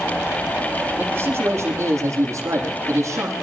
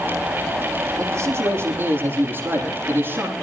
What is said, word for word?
If the situation is as you describe it, it is shocking.